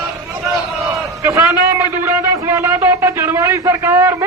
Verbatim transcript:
ਕਿਸਾਨਾਂ ਮਜ਼ਦੂਰਾਂ ਦਾ ਸਵਾਲਾਂ ਤੋਂ ਭੱਜਣ ਵਾਲੀ ਸਰਕਾਰ